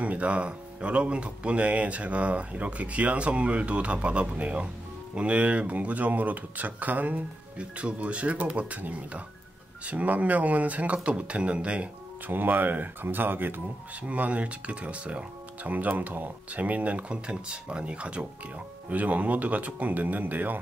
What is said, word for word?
입니다. 여러분 덕분에 제가 이렇게 귀한 선물도 다 받아보네요. 오늘 문구점으로 도착한 유튜브 실버 버튼입니다. 십만 명은 생각도 못했는데 정말 감사하게도 십만을 찍게 되었어요. 점점 더 재밌는 콘텐츠 많이 가져올게요. 요즘 업로드가 조금 늦는데요.